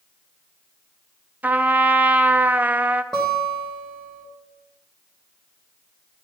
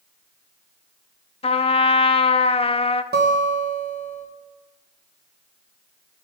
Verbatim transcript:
(no speech)